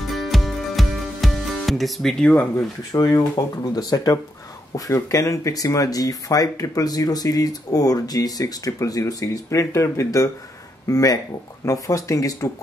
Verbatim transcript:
In this video I'm going to show you how to do the setup of your Canon Pixma G five thousand series or G six thousand series printer with the MacBook. Now first thing is to